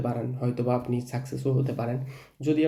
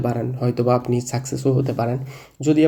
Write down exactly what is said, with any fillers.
পারেন, হয়তো বা আপনি সাকসেসও হতে পারেন। যদি